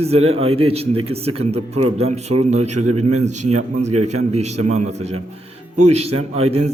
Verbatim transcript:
Sizlere aile içindeki sıkıntı, problem, sorunları çözebilmeniz için yapmanız gereken bir işlemi anlatacağım. Bu işlem aileniz